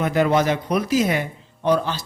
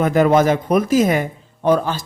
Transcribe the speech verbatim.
वह दरवाज़ा खोलती है और